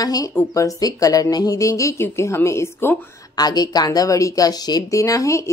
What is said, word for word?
है, ऊपर से कलर नहीं देंगे क्योंकि हमें इसको आगे कांदा वड़ी का शेप देना है।